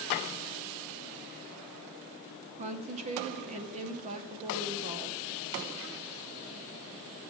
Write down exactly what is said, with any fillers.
Concentrated and implacable resolve.